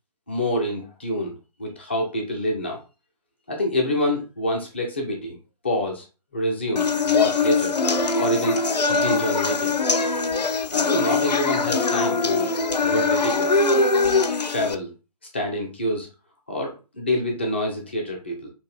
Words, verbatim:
more in tune with how people live now. I think everyone wants flexibility, pause, resume, work later, or even binge on the weekends. Still, not everyone has time to road the tickets, travel, stand in queues, or deal with the noisy theater people.